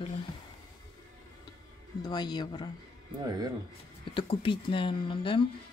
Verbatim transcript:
два евро. Наверное. Это купить, наверное, да?